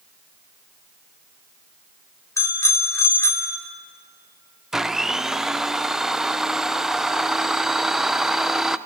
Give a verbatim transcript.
(no speech)